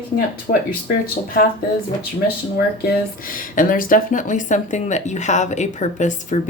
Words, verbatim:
looking at what your spiritual path is, what your mission work is, and there's definitely something that you have a purpose for being.